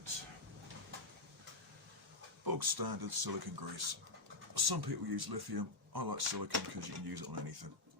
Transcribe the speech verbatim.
Bog standard silicone grease. Some people use lithium. I like silicone because you can use it on anything.